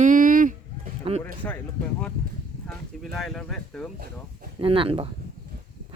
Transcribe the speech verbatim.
อืมบ่ได้ใส่ลงไปฮอดทางสิวิไลแล้วแวะเติมซะดอกนั่นนั่นบ่